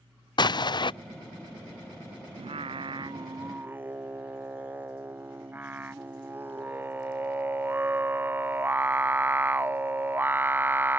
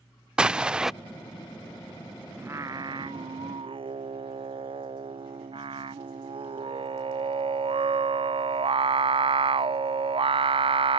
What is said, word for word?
(no speech)